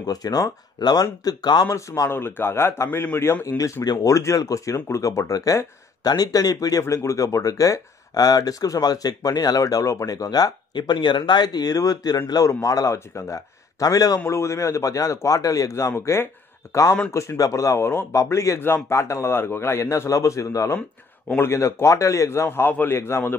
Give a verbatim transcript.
கொஸ்டினும் eleventh commerce மாணவர்களுக்காக Tamil medium English medium original கொஸ்டினும் கொடுக்கப்பட்டிருக்கு. தனித்தனி பிடிஎஃப் லிங்க் கொடுக்கப்பட்டிருக்கு. டிஸ்கிரிப்ஷன் பாக்ஸ் செக் பண்ணி நல்லா டெவலப் பண்ணிக்கோங்க. இப்போ நீங்கள் ரெண்டாயிரத்தி இருபத்தி ரெண்டில் ஒரு மாடலாக வச்சுக்கோங்க. தமிழகம் முழுவதுமே வந்து பார்த்தீங்கன்னா அந்த குவார்டர்லி எக்ஸாமுக்கு காமன் கொஸ்டின் பேப்பர் தான் வரும். பப்ளிக் எக்ஸாம் பேட்டர்னில் தான் இருக்கும். ஓகேங்களா? என்ன சிலபஸ் இருந்தாலும் உங்களுக்கு இந்த quarterly exam half yearly exam வந்து